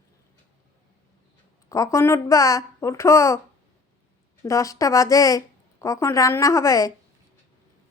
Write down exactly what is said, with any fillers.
কখন উঠবা? উঠো, দশটা বাজে। কখন রান্না হবে?